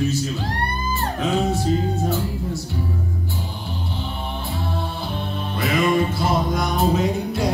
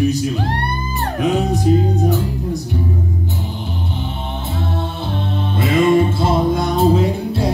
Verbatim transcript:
이지만 당신 잠겨서만 We'll call our wedding day